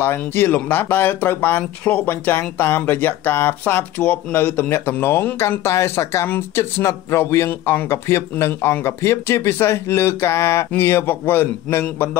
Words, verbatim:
ឡើងជាលំដាប់ដែលត្រូវបានឆ្លុះបញ្ចាំងតាមរយៈការផ្សារភ្ជាប់នៅទំនាក់ទំនងកាន់តែសកម្មជិតស្និទ្ធរវាងអង្គភាពនិងអង្គភាពជាពិសេសលើការងារវឹកវើនិងបណ្ដ